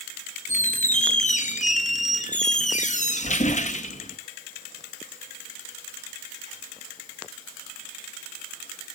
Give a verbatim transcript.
(no speech)